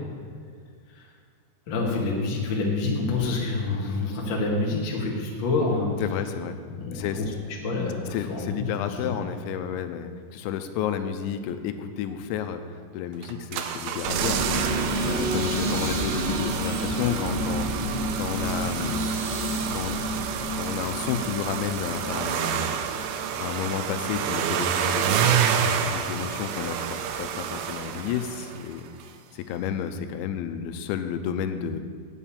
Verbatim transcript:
Là, on fait de la musique, on fait de la musique, on pense à ce qu'on est en train de faire de la musique si on fait du sport, C'est vrai, c'est vrai. C'est on c je sais pas là, c'est enfin c'est on libérateur en effet, ouais, ouais, mais que ce soit le sport, la musique, heu, écouter ou faire, heu, de la musique, c'est c'est libérateur. Heu, comme je comme on a dit au début de notre conversation, quand quand quand on a quand quand on a un son qui nous ramène à à à un moment passé qui a été avec l'émotion qu'on a qu'on a pas forcément oublié, c'est c'est quand même, c'est quand même le seul domaine de